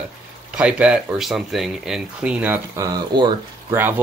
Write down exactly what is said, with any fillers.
pipette or something and clean up, uh, or gravel